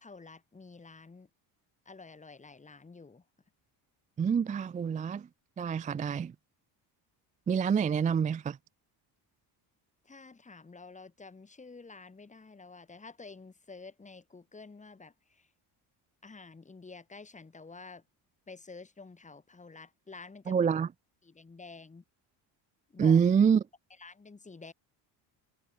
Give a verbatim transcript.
พหุรัตน์มีร้านอร่อยๆหลายร้านอยู่ค่ะอืมพาหุรัตน์ได้ค่ะได้ มีร้านไหนแนะนำไหมคะ ถ้าถามเราเราจำชื่อร้านไม่ได้แล้วอะแต่ถ้าตัวเองเซิร์ชใน Google ว่าแบบอาหารอินเดียใกล้ฉันแต่ว่าไปเซิร์ชตรงแถวพหุรัตน์ร้านมันพจะเป็นหุรัตน์สีแดงๆบอือกม ในร้านเป็นสีแดง